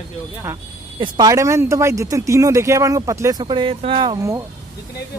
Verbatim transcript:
हो गया। हाँ, स्पाइडरमैन तो भाई जितने तीनों देखे अपन को, पतले सुकड़े इतना जितने भी